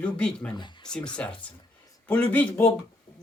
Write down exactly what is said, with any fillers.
Любіть мене всім серцем. Полюбіть, бо